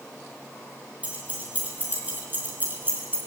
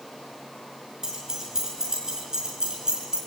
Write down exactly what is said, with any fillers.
(no speech)